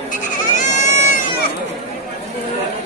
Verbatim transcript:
(no speech)